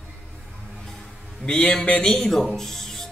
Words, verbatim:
Bienvenidos